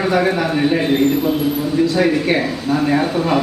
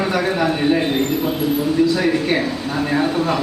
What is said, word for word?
ನಾನು ಹೇಳೇ ಇಲ್ಲ ಇದಕ್ಕೊಂದು ಒಂದು ದಿವಸ ಇದಕ್ಕೆ ನಾನು ಯಾರ ಹತ್ರ